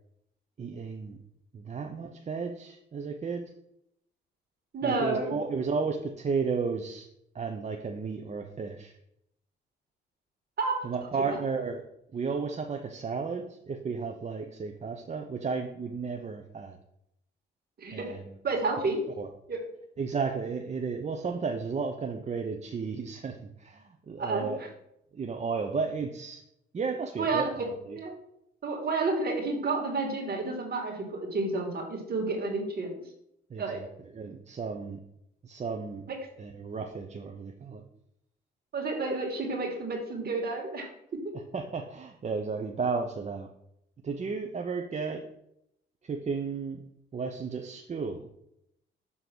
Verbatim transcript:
eating that much veg as a kid. Like it was No. all it was always potatoes and like a meat or a fish. So my partner, we always have like a salad if we have like say pasta, which I would never have had um But it's healthy. before. You're, Exactly, it, it is. Well, sometimes there's a lot of kind of grated cheese and uh, uh, you know oil, but it's yeah, it must the be a way I bit look at healthy. yeah, the way I look at it, if you've got the veg in there, it doesn't matter if you put the cheese on top, you still get the nutrients. Like Exactly, and some some mix, uh, roughage or whatever they call was it like, like sugar makes the medicine go down? it. Yeah, exactly. Balance it out. Did you ever get cooking lessons at school?